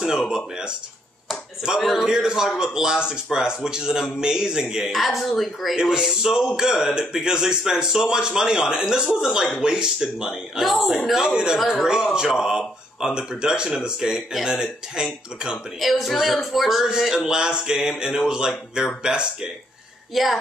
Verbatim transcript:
to know about Myst. Yes, but will. We're here to talk about The Last Express, which is an amazing game. Absolutely great It game. was so good because they spent so much money on it. And this wasn't like wasted money. I no, don't think. no. They did a great job on the production of this game, and yeah. then it tanked the company. It was really it was unfortunate. First and last game, and it was like their best game. Yeah.